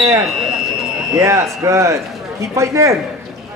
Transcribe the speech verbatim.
Yes, good. Keep fighting in.